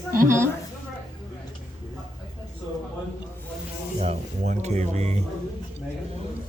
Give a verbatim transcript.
Mm-hmm. Got one K V.